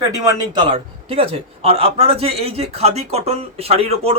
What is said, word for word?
একটা demanding colour, ঠিক আছে। আর আপনারা যে এই যে খাদি কটন শাড়ির ওপর